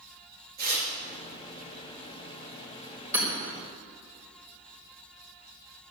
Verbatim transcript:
(no speech)